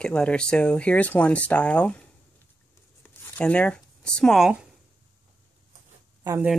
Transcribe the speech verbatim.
kit letters. So here's one style, and they're small. Um, they're